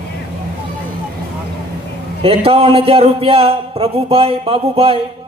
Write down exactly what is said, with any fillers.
એકાવન હજાર રૂપિયા પ્રભુભાઈ બાબુભાઈ